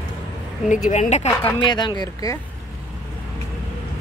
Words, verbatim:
இன்னைக்கு வெண்டைக்காய் கம்மியாக தாங்க இருக்குது.